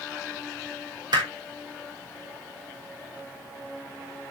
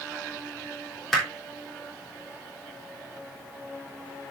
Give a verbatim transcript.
(no speech)